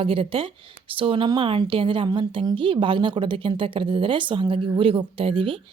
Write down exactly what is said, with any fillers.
ಆಗಿರುತ್ತೆ. ಸೊ ನಮ್ಮ ಆಂಟಿ ಅಂದರೆ ಅಮ್ಮನ ತಂಗಿ ಬಾಗಿನ ಕೊಡೋದಕ್ಕೆ ಅಂತ ಕರೆದಿದ್ದಾರೆ. ಸೊ ಹಾಗಾಗಿ ಊರಿಗೆ ಹೋಗ್ತಾ ಇದ್ದೀವಿ.